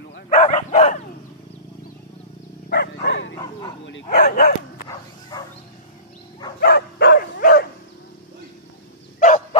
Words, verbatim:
Luhan.